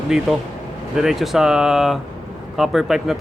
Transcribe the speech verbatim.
dito diretso sa copper pipe na